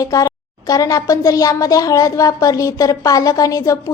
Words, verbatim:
कारण कारण आपण जर यामध्ये हळद वापरली तर पालक आणि जो